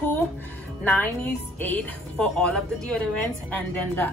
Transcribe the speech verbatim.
two ninety-eight for all of the deodorants, and then the